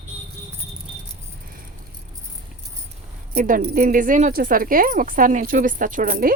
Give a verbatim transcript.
ఇదండి దీని డిజైన్ వచ్చేసరికి ఒకసారి నేను చూపిస్తా చూడండి.